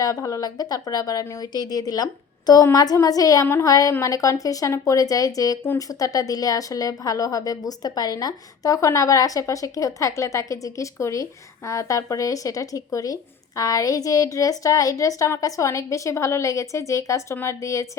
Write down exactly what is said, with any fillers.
ভালো লাগবে। তারপরে আবার আমি ওইটাই দিয়ে দিলাম। তো মাঝে মাঝে এমন হয় মানে কনফিউশনে পড়ে যায় যে কোন সুতাটা দিলে আসলে ভালো হবে, বুঝতে পারি না। তখন আবার আশেপাশে কেউ থাকলে তাকে জিজ্ঞেস করি, তারপরে সেটা ঠিক করি। আর এই যে এই ড্রেসটা এই ড্রেসটা আমার কাছে অনেক বেশি ভালো লেগেছে। যে কাস্টমার দিয়েছে